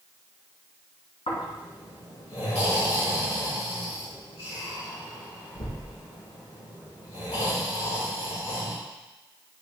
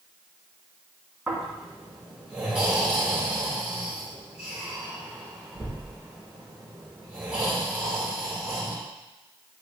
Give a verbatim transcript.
(no speech)